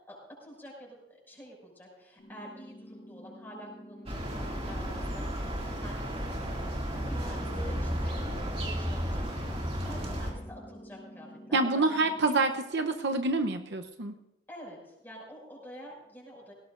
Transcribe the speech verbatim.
A atılacak ya da, eee, şey yapılacak, eğer iyi durumda olan, hâlâ kullanılıyorsa bir tanesi de atılacak Yani, kıyafetlerden bunu her pazartesi ya da salı günü mü yapıyorsun? Evet, yani o odaya, yeni oda